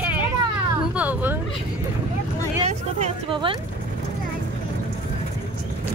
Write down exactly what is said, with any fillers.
ও বাবা, ইয়াস কোথায় যাচ্ছে বাবা?